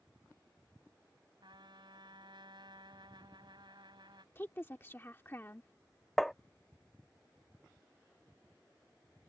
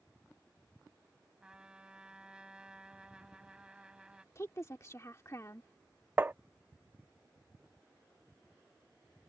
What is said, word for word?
Take this extra half crown.